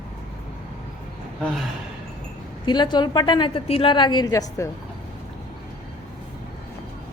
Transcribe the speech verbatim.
तिला चोलपाटा नाही तर तिला राग येईल जास्त.